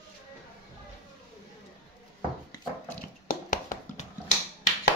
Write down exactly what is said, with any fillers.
(no speech)